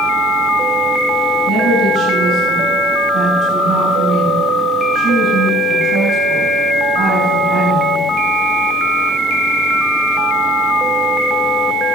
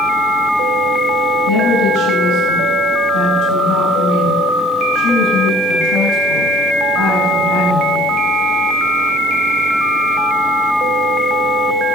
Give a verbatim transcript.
Never did she listen, and to an offering. She was moved for transport, I for hanging.